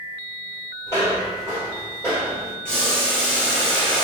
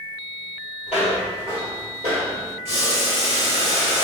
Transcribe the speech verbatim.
(no speech)